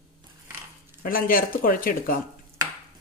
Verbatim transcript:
വെള്ളം ചേർത്ത് കുഴച്ചെടുക്കാം.